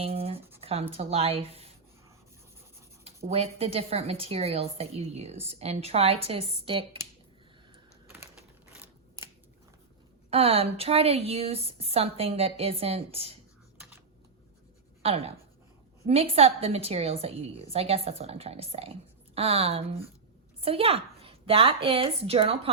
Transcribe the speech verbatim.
come to life with the different materials that you use, and try to stick, um, try to use something that isn't, I don't know, mix up the materials that you use. I guess that's what I'm trying to say. Um, so yeah, that is journal prompt.